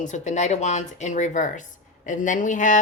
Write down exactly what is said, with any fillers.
with the Knight of Wands in reverse. And then we have